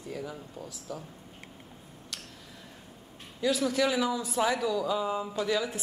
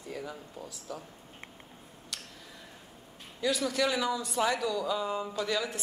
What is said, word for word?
jedan posto. Još smo htjeli na ovom slajdu um, podijeliti